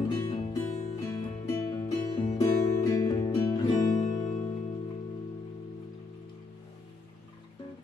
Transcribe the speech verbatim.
(no speech)